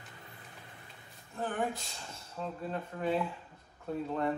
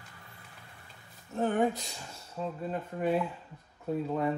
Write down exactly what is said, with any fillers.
Alright, all good enough for me. Clean the lens.